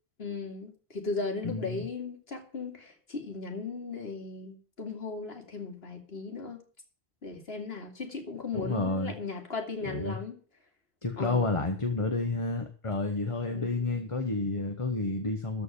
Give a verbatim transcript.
Ừm, thì từ giờ đến lúc Ừm, đấy chắc chị nhắn này tung hô lại thêm một vài tí nữa để xem nào, chứ chị cũng không đúng muốn rồi. lạnh nhạt qua tin nhắn Ừ. lắm. Trước đó Ờ. qua lại chút nữa đi ha, rồi vậy thôi em đi nghe, có gì có gì đi xong rồi